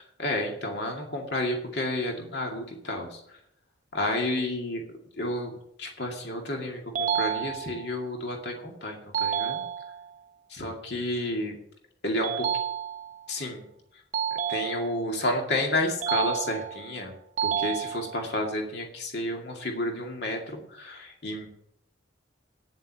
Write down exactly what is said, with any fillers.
É, então, eu não compraria porque é do Naruto e tal. Aí eu, tipo assim, outro anime que eu compraria seria o do Attack on Titan, tá ligado? Só que ele é um pouco. Sim, tem o. Só não tem na escala certinha, porque se fosse pra fazer tinha que ser uma figura de um metro e